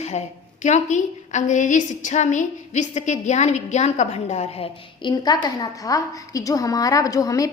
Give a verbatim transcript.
है, क्योंकि अंग्रेजी शिक्षा में विश्व के ज्ञान विज्ञान का भंडार है। इनका कहना था कि जो हमारा जो हमें